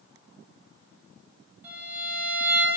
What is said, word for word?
(no speech)